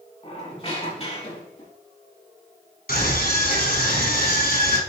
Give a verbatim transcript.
(no speech)